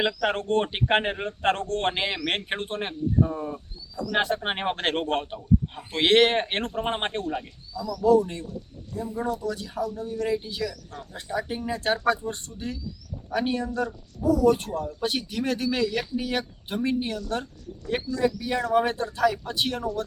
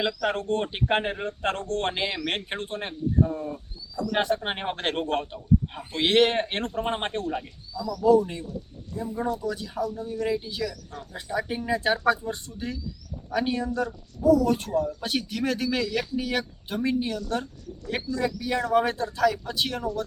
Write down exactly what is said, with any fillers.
લગતા રોગો, ટીકાને લગતા રોગો અને મેન ખેડૂતોને ફૂગનાશકના ને એવા બધા રોગો આવતા હોય, તો એ એનું પ્રમાણમાં કેવું લાગે? આમાં બહુ નહીં હોય. એમ ગણો તો હજી હાવ નવી વેરાયટી છે, સ્ટાર્ટિંગના ચાર પાંચ વર્ષ સુધી આની અંદર બહુ ઓછું આવે, પછી ધીમે ધીમે એકની એક જમીનની અંદર એકનું એક બિયારણ વાવેતર થાય, પછી એનો